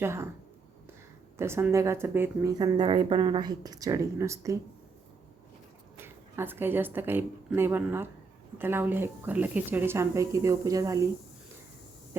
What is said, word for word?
चहा. तर संध्याकाळचं बेत मी संध्याकाळी बनवणार आहे खिचडी नुसती. आज काही जास्त काही नाही बनवणार. आता लावली आहे कुकरला खिचडी. छानपैकी देवपूजा झाली.